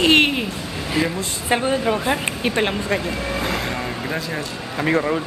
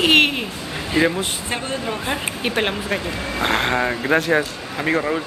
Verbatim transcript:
y iremos. Salgo de trabajar y pelamos gallo. Ah, gracias, amigo Raúl.